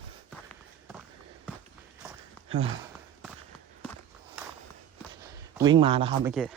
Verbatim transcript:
วิ่งมานะครับเมื่อกี้